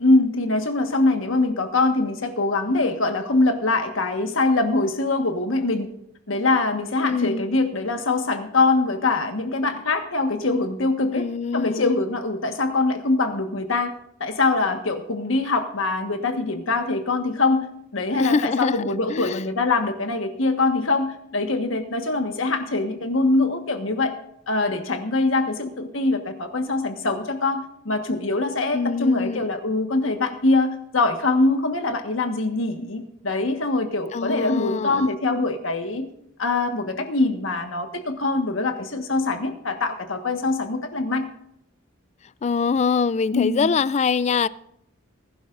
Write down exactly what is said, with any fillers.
Ừm, thì nói chung là sau này nếu mà mình có con thì mình sẽ cố gắng để, gọi là, không lặp lại cái sai lầm hồi xưa của bố mẹ mình. Đấy là mình sẽ hạn chế cái Ừm. việc đấy là so sánh con với cả những cái bạn khác theo cái chiều hướng tiêu cực ấy, theo cái chiều Ừm. hướng là, ừ, tại sao con lại không bằng được người ta? Tại sao là, kiểu, cùng đi học mà người ta thì điểm cao thế con thì không? Đấy, hay là tại sao cùng một độ tuổi mà người ta làm được cái này cái kia con thì không? Đấy, kiểu như thế. Nói chung là mình sẽ hạn chế những cái ngôn ngữ kiểu như vậy, ờ, để tránh gây ra cái sự tự ti và cái thói quen so sánh xấu cho con. Mà chủ yếu là sẽ tập trung vào cái kiểu Ừm. là "Ừ, con thấy bạn kia giỏi không? Không biết là bạn ấy làm gì nhỉ?" Đấy, xong rồi, kiểu, có thể là hướng con để Ờ. theo đuổi cái, a, một cái cách nhìn mà nó tích cực hơn đối với cả cái sự so sánh ấy, và tạo cái thói quen so sánh một cách lành mạnh. Ờ, mình thấy rất Ừm. là hay nha.